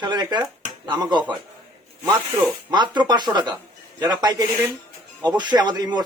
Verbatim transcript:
সালের একটা ধামাকা অফার, মাত্র মাত্র পাঁচশো টাকা। যারা পাইকারি নেবেন অবশ্যই আমাদের ইমো